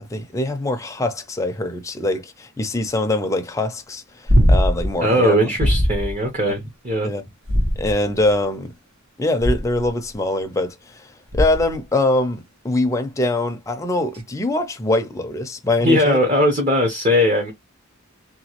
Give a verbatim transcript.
They they have more husks, I heard. Like you see some of them with like husks, um, like more hair. Oh, interesting. Okay. Yeah. Yeah, and um, yeah, they're they're a little bit smaller, but yeah. And then um, we went down. I don't know. Do you watch White Lotus by any Yeah, chance? I was about to say, I'm